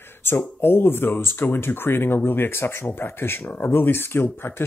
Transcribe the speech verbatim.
So all of those go into creating a really exceptional practitioner, a really skilled practitioner.